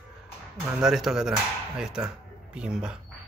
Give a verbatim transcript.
Mandar esto acá atrás. Ahí está. Pimba.